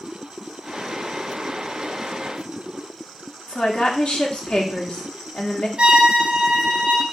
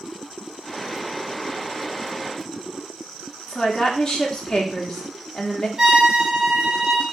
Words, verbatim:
So I got his ship's papers, and the...